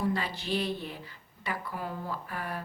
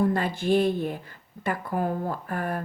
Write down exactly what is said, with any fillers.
nadzieję, taką